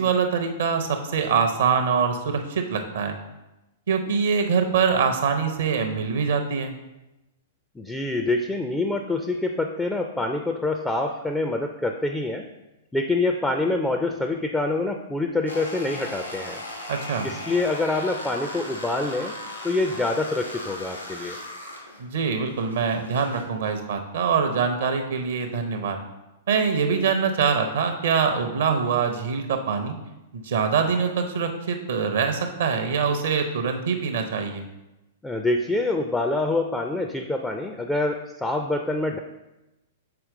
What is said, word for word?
वाला तरीका सबसे आसान और सुरक्षित लगता है क्योंकि ये घर पर आसानी से मिल भी जाती है। जी, देखिए नीम और तुलसी के पत्ते ना पानी को थोड़ा साफ करने में मदद करते ही हैं, लेकिन ये पानी में मौजूद सभी कीटाणु को ना पूरी तरीके से नहीं हटाते हैं। अच्छा। इसलिए अगर आप ना पानी को उबाल लें, तो ये ज़्यादा सुरक्षित होगा आपके लिए। जी बिल्कुल, मैं ध्यान रखूंगा इस बात का और जानकारी के लिए धन्यवाद। मैं ये भी जानना चाह रहा था, क्या उबला हुआ झील का पानी ज़्यादा दिनों तक सुरक्षित रह सकता है या उसे तुरंत ही पीना चाहिए? अ, देखिए उबाला हुआ पानी ना झील का पानी अगर साफ बर्तन में